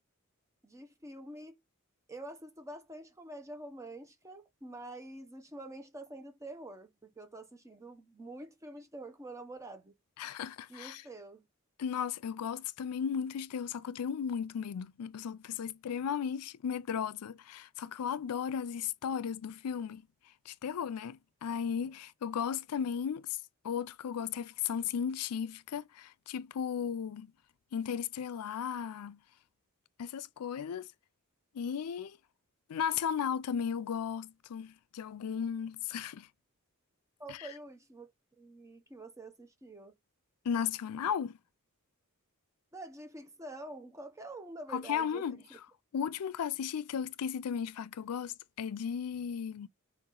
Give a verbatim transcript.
De filme, eu assisto bastante comédia romântica, mas ultimamente tá sendo terror, porque eu tô assistindo muito filme de terror com meu namorado. E o seu? Nossa, eu gosto também muito de terror, só que eu tenho muito medo. Eu sou uma pessoa extremamente medrosa. Só que eu adoro as histórias do filme de terror, né? Aí eu gosto também. Outro que eu gosto é ficção científica, tipo Interestelar, essas coisas. E nacional também eu gosto de alguns. Qual foi o último que, que você assistiu? Nacional? Da de ficção, qualquer um, na Qualquer verdade. Eu um. sei que você O último que eu assisti, que eu esqueci também de falar que eu gosto, é de